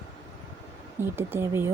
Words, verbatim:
நீட்டு தேவையோ